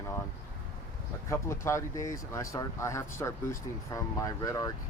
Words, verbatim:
on a couple of cloudy days, and I start I have to start boosting from my Red Arc